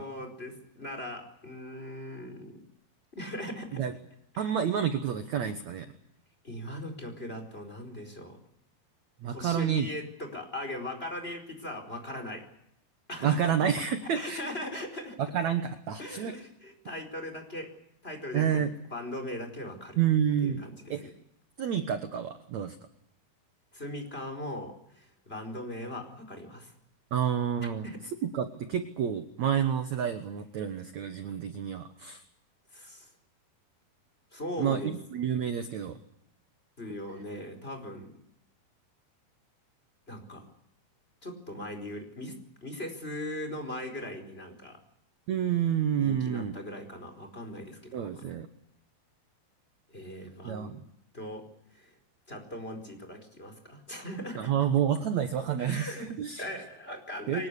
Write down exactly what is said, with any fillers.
そうですなら、うーん。であんま今の曲とか聞かないんですかね。今の曲だと何でしょう。マカロ星ニ、見えとか、あ、いや、わからねえピザはわからない。わからない。わからんかった。タイトルだけ、タイトルじゃなくて、えバンド名だけわかー、うるっていうーん。感じです。え、スミカとかはどうですか？ツミカも、バンド名はわかります。あー、スミカって結構前の世代だと思ってるんですけど、自分的には。まあ、今そうです有名ですけど。よね。多分、なんか、ちょっと前に、ミス、ミセスの前ぐらいになんか、うー人気になったん。ぐらいかな。わかんないですけど。そうですね。えー、バいや、ンド、チャットモンチーとか聞きますか？ あー、もうわかんないです、わかんないです。え、わかんな絶